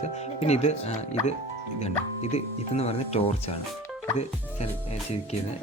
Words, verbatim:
പിന്നെ ഇത് ഇത് ഇതുണ്ട് ഇത് ഇതെന്ന് പറയുന്നത് ടോർച്ചാണ്. ഇത് ശരിക്കും